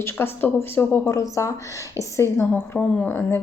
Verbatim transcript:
з того всього гроза, і сильного грому не